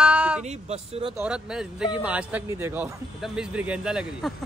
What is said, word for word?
इतनी बदसूरत औरत मैंने जिंदगी में आज तक नहीं देखा हूँ। एकदम मिस ब्रिगेंजा लग रही है।